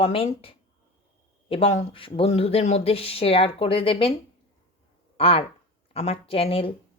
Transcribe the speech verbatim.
Comment এবং বন্ধুদের মধ্যে শেয়ার করে দেবেন। আর আমার চ্যানেল